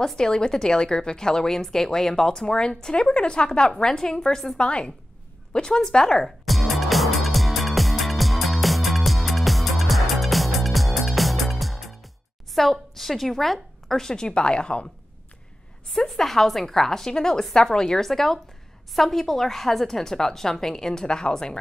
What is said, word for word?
Alice Daly with the Daly Group of Keller Williams Gateway in Baltimore, and today we're going to talk about renting versus buying. Which one's better? So, should you rent or should you buy a home? Since the housing crash, even though it was several years ago, some people are hesitant about jumping into the housing